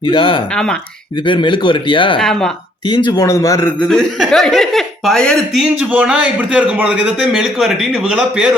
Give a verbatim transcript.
இதா? ஆமா. இது பேர் மெழுக்கு வரட்டியா? ஆமா. தீஞ்சு போனது மாதிரி இருக்குது. பயறு தீஞ்சு போனா இப்படித்தான் இருக்கும் போல இருக்கு. மெழுக்கு வரட்டின்னு இவங்களா பேர்